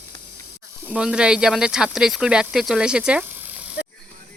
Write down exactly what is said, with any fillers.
বন্ধুরা এই যে আমাদের ছাত্র স্কুল ব্যাগ থেকে চলে এসেছে।